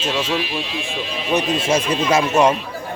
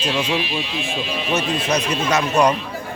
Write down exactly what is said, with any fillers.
রসুন পঁয়ত্রিশশো পঁয়ত্রিশশো আজকে একটু দাম কম।